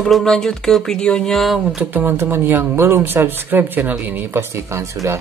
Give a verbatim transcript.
Sebelum lanjut ke videonya, untuk teman-teman yang belum subscribe channel ini, pastikan sudah